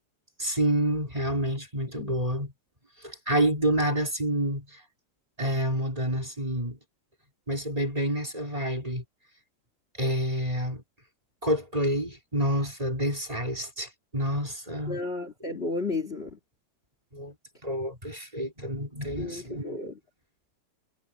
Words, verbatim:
Sim, realmente muito boa. Aí do nada assim, é, mudando assim, mas bem, bem nessa vibe. É, Coldplay, nossa, The Seist, nossa, Nossa, é boa mesmo. muito boa, perfeita, não tem Muito assim. boa.